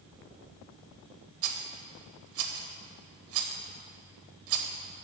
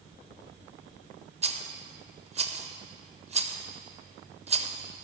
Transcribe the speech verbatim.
(no speech)